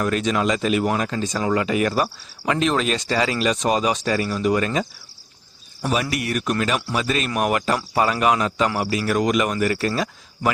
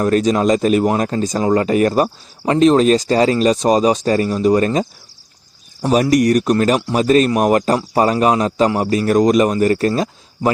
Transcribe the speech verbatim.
Average நல்ல தெளிவான கண்டிஷனில் உள்ள டயர் தான். வண்டியுடைய ஸ்டேரிங்கில் சாதா ஸ்டேரிங் வந்து வருங்க. வண்டி இருக்கும் இடம் மதுரை மாவட்டம் பழங்காநத்தம் அப்படிங்கிற ஊரில் வந்து இருக்குங்க.